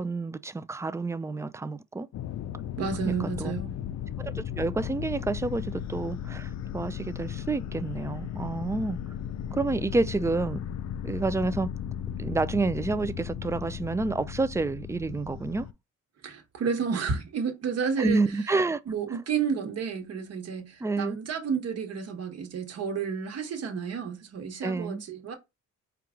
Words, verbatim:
전 무치면 가루며 뭐며 다 묻고 맞아요, 그니까 또 맞아요. 친구들도 좀 여유가 생기니까 시아버지도 또 좋아하시게 될 수 있겠네요. 어. 그러면 이게 지금 이 가정에서 나중에 인제 시아버지께서 돌아가시면은 없어질 일인 거군요? 그래서 이것도 사실 뭐 웃긴 건데 그래서 이제 예. 남자분들이 그래서 막 이제 절을 하시잖아요. 그래서 저희 예. 시아버지와